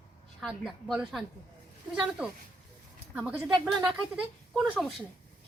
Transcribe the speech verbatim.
সাধনা বলো শান্তি, তুমি জানো তো আমাকে যদি একবেলা না খাইতে দেয় কোনো সমস্যা নেই,